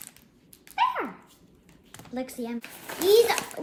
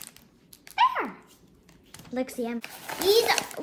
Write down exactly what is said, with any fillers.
Олексія. І